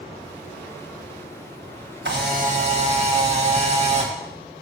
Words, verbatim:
(no speech)